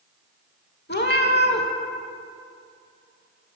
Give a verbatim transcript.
(no speech)